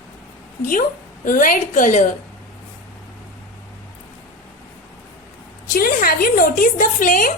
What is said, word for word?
Give red color. Children, have you noticed the flame?